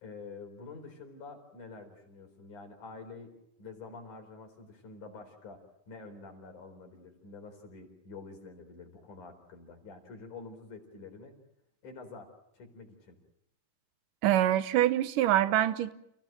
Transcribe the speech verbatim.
Ee, bunun dışında neler düşünüyorsun? Yani aileyle zaman harcaması dışında başka ne önlemler alınabilir? Ne, nasıl bir yol izlenebilir bu konu hakkında? Yani çocuğun olumsuz etkilerini en aza çekmek için. Eee, şöyle bir şey var. Bence